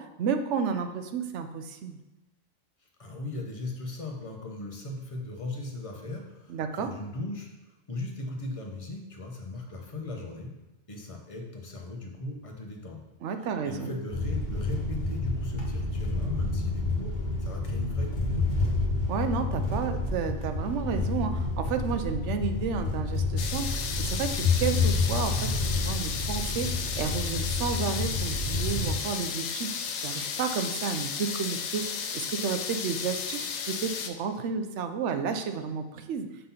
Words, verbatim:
même quand on a l'impression que c'est impossible. Ah oui, il y a des gestes simples, hein, comme le simple fait de ranger ses affaires, D'accord? prendre une douche ou juste écouter de la musique, tu vois, ça marque la fin de la journée et ça aide ton cerveau du coup à te détendre. Ouais, tu Et le fait raison. de, ré- de répéter du coup ce petit rituel-là, même s'il est court, ça va créer une vraie cohésion. Ouais, non, t'as pas, t'as, t'as vraiment raison, hein. En fait, moi, j'aime bien l'idée, hein, d'un geste simple. Et c'est vrai que quelquefois, en fait, ce genre de pensée, elles reviennent sans arrêt sur le boulot ou encore les études. J'arrive pas comme ça à me déconnecter. Est-ce que tu aurais peut-être des astuces, peut-être pour entraîner le cerveau à lâcher vraiment prise